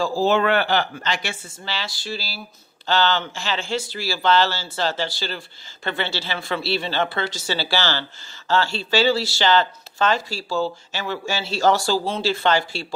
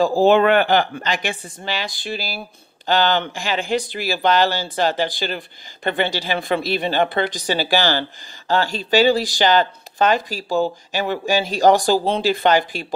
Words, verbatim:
The Aura, uh, I guess this mass shooting, um, had a history of violence uh, that should have prevented him from even uh, purchasing a gun. Uh, he fatally shot five people, and, and he also wounded five people.